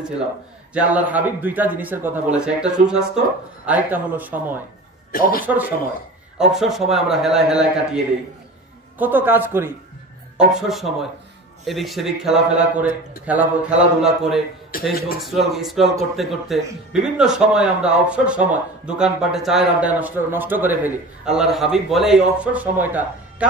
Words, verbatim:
ছিল যে আল্লাহর হাবিব দুইটা জিনিসের কথা বলেছে, একটা সুস্বাস্থ্য, আরেকটা হলো সময়, অবসর সময়। অবসর সময় আমরা হেলায় হেলায় কাটিয়ে দেই, কত কাজ করি অবসর সময়, এদিক সেদিক খেলাফেলা করে, খেলা খেলাধুলা করে, ফেসবুক স্ক্রল স্ক্রল করতে করতে বিভিন্ন সময় আমরা অবসর সময় দোকানপাটে চায়ের আড্ডা নষ্ট নষ্ট করে ফেলি। আল্লাহর হাবিব বলে এই অবসর সময়টা